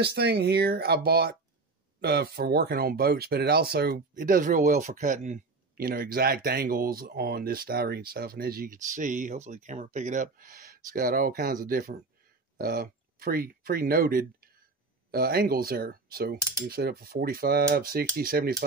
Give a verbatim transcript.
This thing here I bought uh, for working on boats, but it also, it does real well for cutting, you know, exact angles on this styrene stuff. And as you can see, hopefully the camera will pick it up, it's got all kinds of different uh, pre, pre-noted uh, angles there. So you set up for forty-five, sixty, seventy-five.